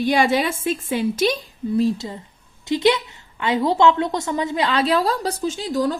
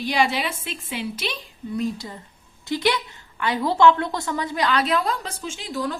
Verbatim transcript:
ये आ जाएगा six centimetre. ठीक है, आई होप आप लोग को समझ में आ गया होगा। बस कुछ नहीं, दोनों